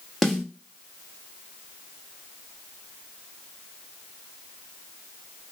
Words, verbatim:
(no speech)